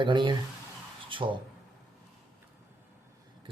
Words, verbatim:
ગણીએ છ